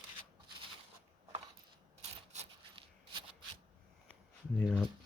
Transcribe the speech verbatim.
นี่ครับ